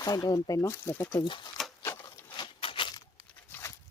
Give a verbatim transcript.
ค่อยเดินไปเนาะเดี๋ยวก็ถึง